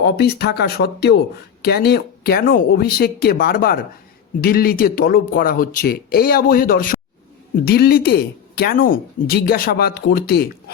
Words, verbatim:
Office থাকা সত্ত্বেও কেন কেন অভিষেককে বারবার দিল্লিতে তলব করা হচ্ছে? এই আবহে দর্শক দিল্লিতে কেন জিজ্ঞাসাবাদ করতে